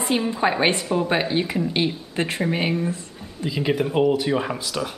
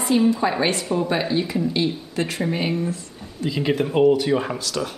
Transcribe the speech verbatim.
seem quite wasteful, but you can eat the trimmings. You can give them all to your hamster.